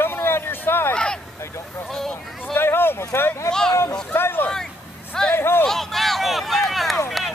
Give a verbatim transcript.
Coming around your side. Hey, don't cross the line. Stay home, okay? Taylor, stay home.